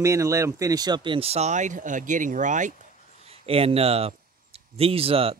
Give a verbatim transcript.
in and let them finish up inside, uh, getting ripe. And uh, these uh,